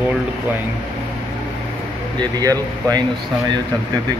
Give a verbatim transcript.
gold coin, ये real coin उस समय जो चलते थे